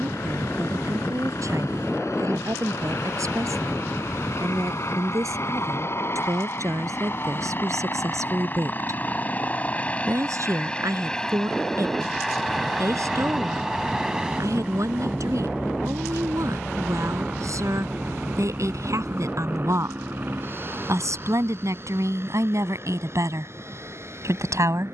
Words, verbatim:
type at an oven pit expressly, and that in this oven twelve jars like this were successfully baked. Last year I had four picnics. They stole one. I had one nectarine, only one. Well, sir, they ate half of it on the walk. A splendid nectarine. I never ate a better. Entered the tower.